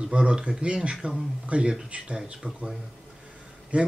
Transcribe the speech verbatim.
С бородкой клееншком, газету читает спокойно.